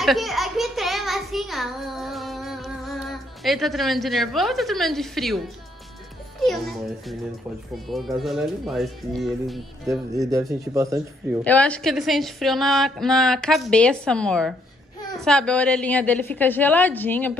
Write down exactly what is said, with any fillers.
Aqui, aqui trema assim, ó. Ele tá tremendo de nervoso ou tá tremendo de frio? Frio, né? Amor, esse menino pode agasalhar ele mais, que ele deve, ele deve sentir bastante frio. Eu acho que ele sente frio na, na cabeça, amor. Hum. Sabe, a orelhinha dele fica geladinha.